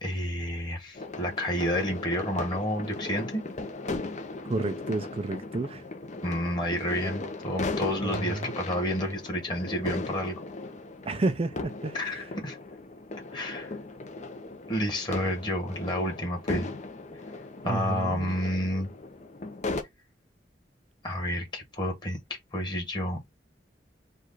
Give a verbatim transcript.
Eh, la caída del Imperio Romano de Occidente. Correcto, es correcto. Mm, ahí re bien. Todo- todos los días que pasaba viendo History Channel sirvieron para algo. Listo, a ver, yo, la última, pues. Ujú. Am, a ver, ¿qué puedo, pe- qué puedo decir yo?